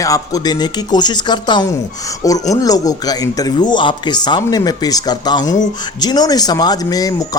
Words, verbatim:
आपको देने की कोशिश करता हूं और उन लोगों का इंटरव्यू आपके सामने मैं पेश करता हूं जिन्होंने समाज में